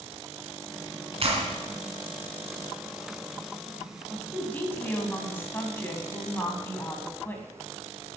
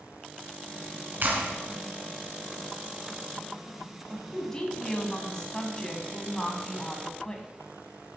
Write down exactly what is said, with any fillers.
A key detail on the subject will not be out of place.